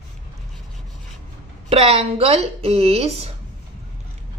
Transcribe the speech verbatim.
Triangle is